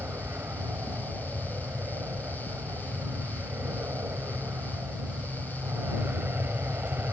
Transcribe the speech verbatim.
(no speech)